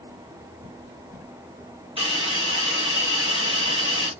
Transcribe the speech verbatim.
(no speech)